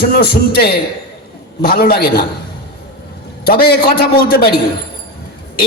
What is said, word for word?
জন্য শুনতে ভালো লাগে না, তবে এ কথা বলতে পারি